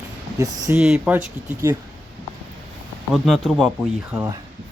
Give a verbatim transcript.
Із цієї пачки тільки одна труба поїхала.